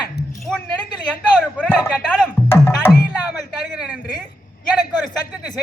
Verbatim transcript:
உன்னிடத்தில் எந்த ஒரு பொருளை கேட்டாலும் தடையில்லாமல் தருகிறேன் என்று எனக்கு ஒரு சத்தத்தை